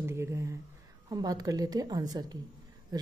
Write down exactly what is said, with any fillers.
दिए गए हैं। हम बात कर लेते हैं आंसर की।